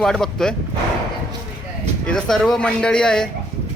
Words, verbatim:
वाट बघतोय. इथं सर्व मंडळी आहे.